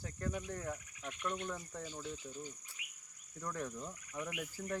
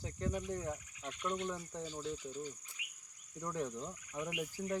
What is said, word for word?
ಸೆಕೆಂಡಲ್ಲಿ ಅಕ್ಕಳುಗಳು ಅಂತ ಏನು ಹೊಡೆಯುತ್ತಾರೋ ಇದು ಹೊಡೆಯೋದು. ಅದರಲ್ಲಿ ಹೆಚ್ಚಿನದಾಗಿ